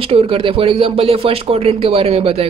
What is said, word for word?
Store करते हैं। For example ये फर्स्ट क्वाड्रेंट के बारे में बताएगा।